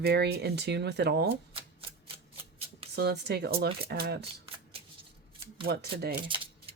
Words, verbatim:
very in tune with it all. So let's take a look at what today